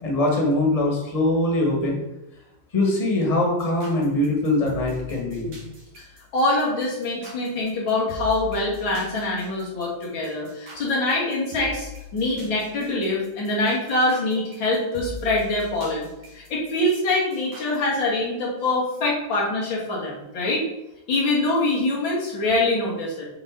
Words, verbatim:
and watch a moonflower slowly open, you'll see how calm and beautiful the night can be. All of this makes me think about how well plants and animals work together. So, the night insects need nectar to live, and the night flowers need help to spread their pollen. It feels like nature has arranged the perfect partnership for them, right? Even though we humans rarely notice it.